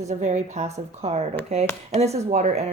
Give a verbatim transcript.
is a very passive card, okay? And this is water energy.